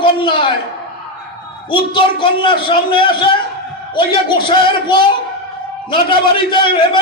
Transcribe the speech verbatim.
কন্যায় উত্তর কন্যার সামনে এসে ওই যে গোসাইয়ের বউ নাটাবাড়িতে